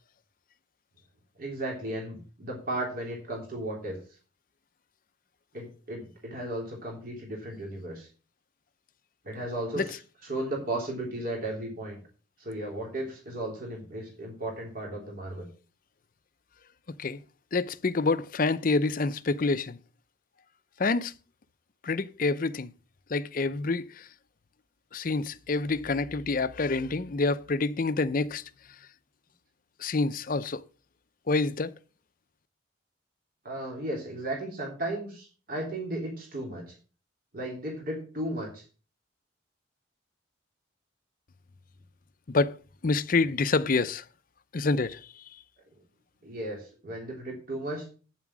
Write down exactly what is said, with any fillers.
Exactly, and the part when it comes to what if, it it it has also completely different universe. It has also sh- That's shown the possibilities at every point. So yeah, what ifs is also an im- is important part of the Marvel. okay. Let's speak about fan theories and speculation. Fans predict everything, like every scenes, every connectivity after ending, they are predicting the next scenes also. Why is that? Uh, yes, exactly. Sometimes I think they, it's too much. Like they predict too much. But mystery disappears, isn't it? Yes, when they predict too much,